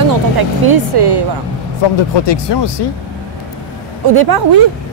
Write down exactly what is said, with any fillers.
En tant qu'actrice, et voilà. Forme de protection aussi? Au départ, oui.